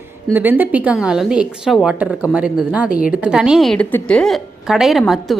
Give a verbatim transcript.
இந்த வெந்த பீக்கங்காயில் வந்து எக்ஸ்ட்ரா வாட்டர் இருக்க மாதிரி இருந்ததுன்னா அதை எடுத்து தனியாக எடுத்துட்டு கடையிற மத்து